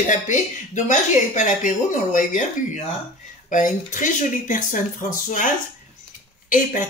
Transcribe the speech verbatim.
La paix. Dommage, il n'y avait pas l'apéro, mais on l'aurait bien vu. Hein. Voilà, une très jolie personne, Françoise, et Patrick.